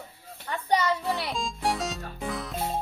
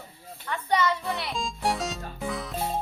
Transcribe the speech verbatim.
আচ্ছা আসবো না।